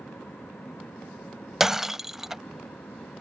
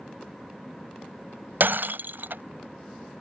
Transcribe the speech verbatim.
(no speech)